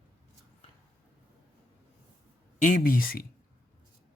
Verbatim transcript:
A B C